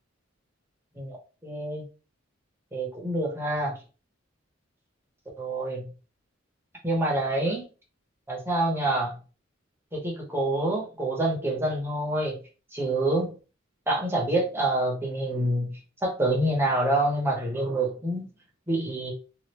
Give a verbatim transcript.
Ừ, ok, thế cũng được ha. Rồi, nhưng mà đấy, là sao nhờ? Thế thì cứ cố cố dần kiếm dần thôi, chứ tao cũng chả biết ờ, tình hình sắp tới như thế nào đâu, nhưng mà thấy nhiều người cũng bị